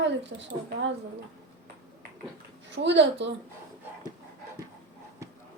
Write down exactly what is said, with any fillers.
Багато хто що, багато. Чудо то.